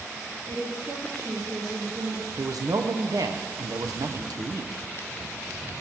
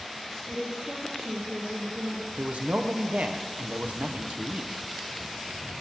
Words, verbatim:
There was nobody there, and there was nothing to eat.